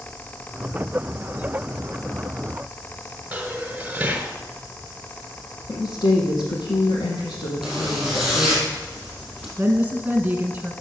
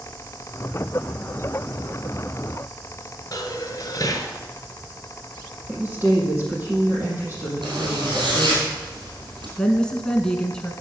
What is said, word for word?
He stated this peculiar interest of the committee. Then Missus Van Degen turned